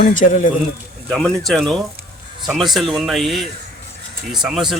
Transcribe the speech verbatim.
గమనించారు? గమనించాను. సమస్యలు ఉన్నాయి. ఈ సమస్యలు